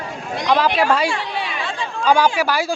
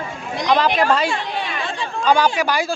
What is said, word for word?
अब आपके भाई अब आपके भाई तो